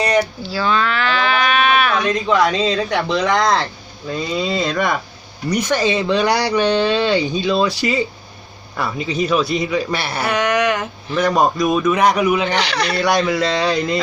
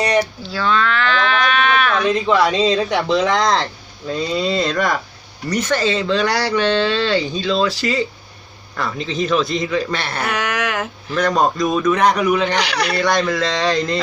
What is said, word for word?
ยอดเอาเลยดีกว่านี่ตั้งแต่เบอร์แรกนี่เห็นป่ะมิซาเอะเบอร์แรกเลยฮิโรชิอ้าวนี่ก็ฮิโรชิด้วยแม่ไม่ต้องบอกดูดูหน้าก็รู้แล้วนะนี่ไล่มันเลยนี่